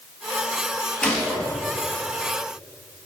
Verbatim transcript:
(no speech)